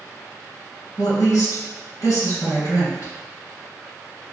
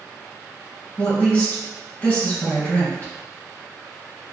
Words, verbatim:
Well, at least, this is what I dreamt.